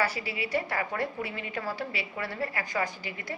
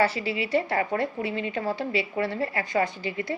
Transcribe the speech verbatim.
আশি ডিগ্রিতে, তারপরে কুড়ি মিনিটের মতন বেক করে নেবে একশো আশি ডিগ্রিতে।